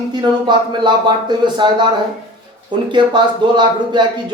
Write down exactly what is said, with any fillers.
तीन अनुपात में लाभ बांटते हुए साझेदार हैं। उनके पास दो लाख रुपया की